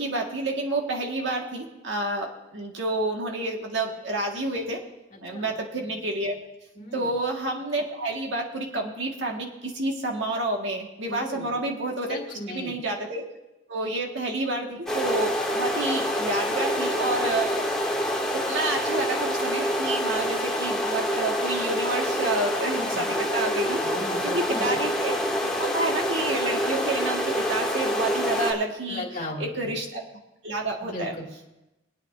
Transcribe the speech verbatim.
की बात थी, लेकिन वो पहली बार थी अ, जो उन्होंने मतलब राज़ी हुए थे अ, अच्छा। मतलब फिरने के लिए। तो हुँ। हमने पहली बार पूरी कंप्लीट फैमिली किसी समारोह में, विवाह समारोह ओह! भी बहुत होते हैं, तो सच उसमें भी नहीं में? जाते थे। तो ये पहली बार थी, तो बहुत ही यादगार थी और इतना अच्छा लगा था उस समय कि हाँ, जैसे कि बहुत पूरी यूनिवर्स का सन्नाटा आ गई। क्योंकि पिताजी थे होता है ना कि लड़कियों के ना पिता से बहुत ही ज़्यादा अलग ही लगाव एक होता है। रिश्ता लगा होता है। बिल्कुल।